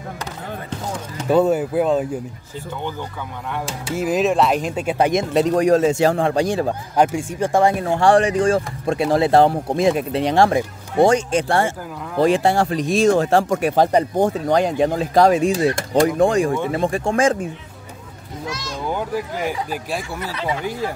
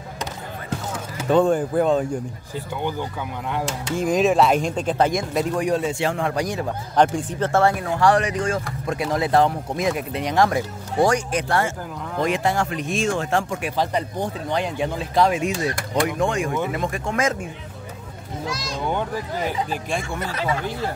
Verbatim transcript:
Todo después va, don Johnny. Sí, todo, camarada. Y mire, la, hay gente que está yendo. Le digo yo, le decía a unos albañiles, va. Al principio estaban enojados, les digo yo, porque no les dábamos comida, que, que tenían hambre. Hoy están, hoy están afligidos, están porque falta el postre y no hayan, ya no les cabe, dice. Hoy no, dijo, tenemos que comer, dice. Y lo peor de que, de que hay comida todavía.